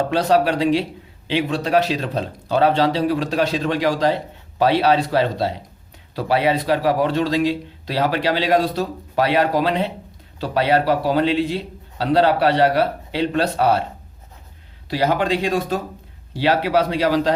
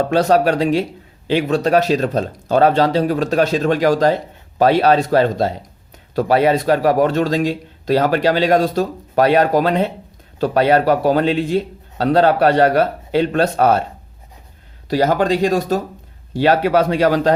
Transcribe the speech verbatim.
Plus आप कर देंगे एक वृत्त का क्षेत्रफल, और आप जानते होंगे वृत्त का क्षेत्रफल क्या होता है, पाई आर स्क्वायर होता है। तो पाई आर स्क्वायर को आप और जोड़ देंगे तो यहाँ पर क्या मिलेगा दोस्तों, पाई आर कॉमन है तो पाई आर को आप कॉमन ले लीजिए, अंदर आपका आ जाएगा एल प्लस आर। तो यहाँ पर देखिए दोस्तों, ये आपके पास में क्या बनता है,